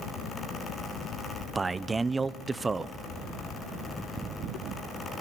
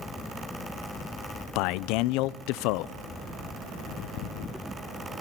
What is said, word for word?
by Daniel Defoe.